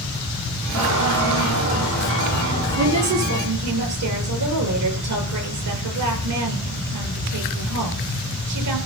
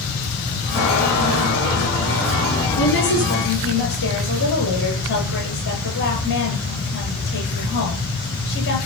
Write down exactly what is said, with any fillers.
When Missus Horton came upstairs a little later to tell Grace that her black Manny had come to take her home, she found